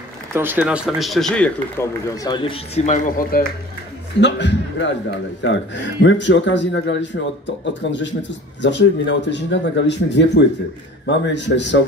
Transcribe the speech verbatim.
Troszkę nas tam jeszcze żyje, krótko mówiąc, ale nie wszyscy mają ochotę no. grać dalej. Tak. My przy okazji nagraliśmy, od, odkąd żeśmy tu zaczęli, minęło tydzień lat, nagraliśmy dwie płyty. Mamy dzisiaj z sobą